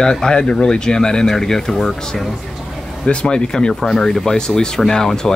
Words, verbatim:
I, I had to really jam that in there to get it to work, so this might become your primary device, at least for now, until I